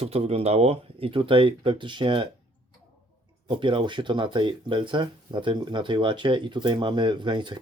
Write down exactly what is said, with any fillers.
tak to wyglądało i tutaj praktycznie opierało się to na tej belce, na tej, na tej łacie i tutaj mamy w granicach